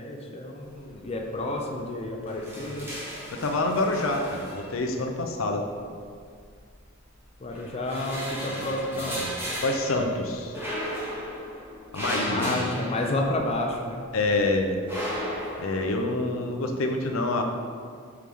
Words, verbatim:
E é próximo de Aparecida? Eu estava lá no Guarujá, cara. Voltei semana passada. Guarujá fica próximo. Quais Santos? Mais, mais lá pra baixo, né? É, é, eu não gostei muito não. A